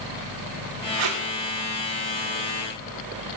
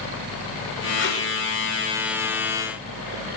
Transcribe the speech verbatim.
(no speech)